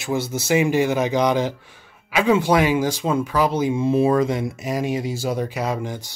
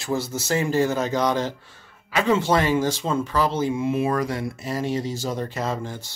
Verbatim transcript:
which was the same day that I got it. I've been playing this one probably more than any of these other cabinets.